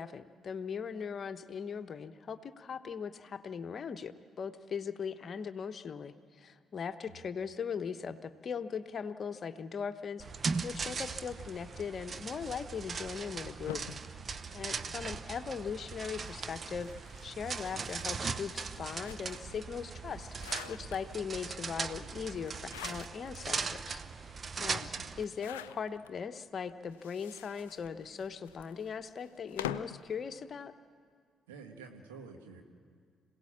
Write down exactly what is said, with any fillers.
The mirror neurons in your brain help you copy what's happening around you, both physically and emotionally. Laughter triggers the release of the feel-good chemicals like endorphins, which make us feel connected and more likely to join in with a group. And from an evolutionary perspective, shared laughter helps groups bond and signals trust, which likely made survival easier for our ancestors. Now, is there a part of this, like the brain science or the social bonding aspect, that you're most curious about? Yeah, you got me totally curious.